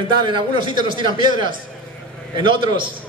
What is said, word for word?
En algunos sitios nos tiran piedras, en otros